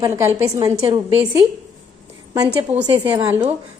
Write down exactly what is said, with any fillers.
కలిపేసి మంచిగా రుబ్బేసి మంచిగా పూసేసేవాళ్ళు.